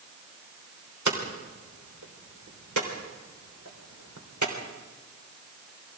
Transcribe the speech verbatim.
(no speech)